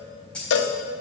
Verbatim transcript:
(no speech)